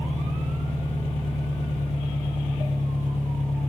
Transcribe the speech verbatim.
(no speech)